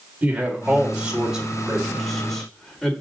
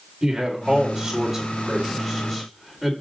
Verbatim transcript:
You have all sorts of prejudices, and